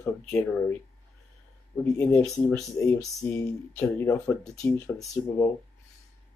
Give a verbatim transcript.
of January would be N F C versus A F C, you know, for the teams for the Super Bowl.